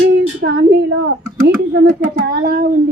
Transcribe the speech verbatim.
కాలనీలో నీటి సమస్య చాలా ఉంది.